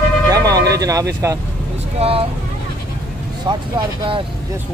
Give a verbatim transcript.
क्या मांग रहे जनाब इसका? इसका साठ हजार रुपये